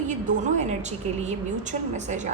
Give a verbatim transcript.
ये दोनों एनर्जी के लिए म्यूचुअल मैसेज